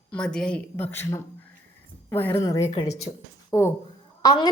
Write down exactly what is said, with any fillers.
മതിയായി ഭക്ഷണം. വയറ് നിറയെ കഴിച്ചു. ഓ അങ്ങനെ